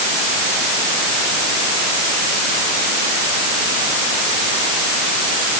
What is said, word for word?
(no speech)